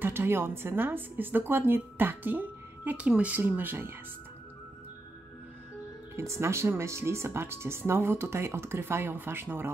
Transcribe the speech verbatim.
otaczający nas jest dokładnie taki, jaki myślimy, że jest. Więc nasze myśli, zobaczcie, znowu tutaj odgrywają ważną rolę.